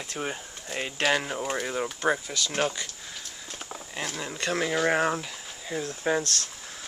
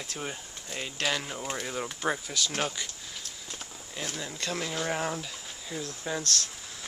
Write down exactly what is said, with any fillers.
to a, a den or a little breakfast nook. And then coming around, here's the fence.